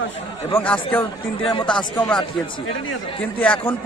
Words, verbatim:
এবং আজকেও তিন দিনের মতো আজকেও আমরা আটকেছি, কিন্তু এখন